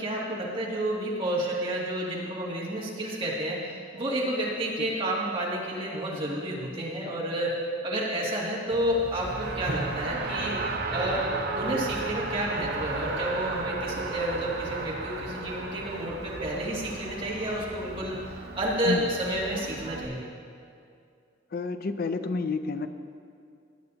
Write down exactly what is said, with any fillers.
क्या आपको लगता है जो भी कौशल या जो जिनको हम अंग्रेजी में स्किल्स कहते हैं, वो एक व्यक्ति के काम पाने के लिए बहुत ज़रूरी होते हैं? और अगर ऐसा है तो आपको क्या लगता है कि अ, उन्हें सीखने का क्या महत्व है? और क्या वो हमें किसी अ, मतलब किसी व्यक्ति को किसी जीवन के मोड़ पे पहले ही सीख लेना चाहिए या उसको बिल्कुल अंत समय में सीखना चाहिए? अ, जी, पहले तो मैं ये कहना